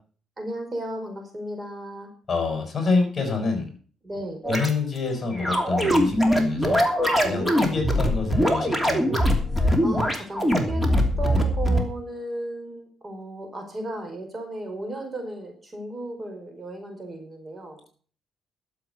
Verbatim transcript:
안녕하세요. 반갑습니다. 어 선생님께서는 네. 여행지에서 먹었던 음식 중에서 가장 특이했던 것은 무엇일까요? 아 가장 특이했던 거는 어 아 제가 예전에 오 년 전에 중국을 여행한 적이 있는데요.